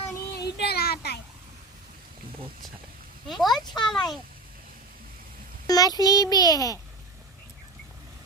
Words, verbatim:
पानी इधर आता है बहुत सारा बहुत सारा है मछली भी है।